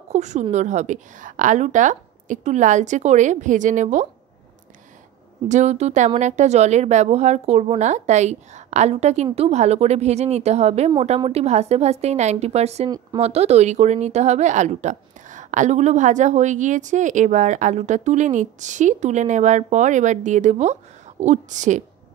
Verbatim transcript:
খুব সুন্দর হবে। আলুটা একটু লালচে করে ভেজে নেব। যেহেতু তেমন একটা জলের ব্যবহার করব না, তাই আলুটা কিন্তু ভালো করে ভেজে নিতে হবে। মোটামুটি ভাজতে ভাজতেই নাইনটি পারসেন্ট মতো তৈরি করে নিতে হবে আলুটা। আলুগুলো ভাজা হয়ে গিয়েছে, এবার আলুটা তুলে নিচ্ছি। তুলে নেবার পর এবার দিয়ে দেব উচ্ছে।